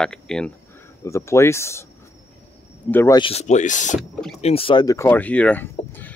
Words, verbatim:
back in the place, the righteous place inside the car here.